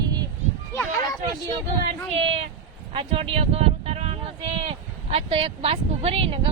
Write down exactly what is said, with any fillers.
ચોડીઓ ગવાર છે, આ ચોડીઓ ગવાર ઉતારવાનો છે. આજ તો એક બાસ્કું ભરીને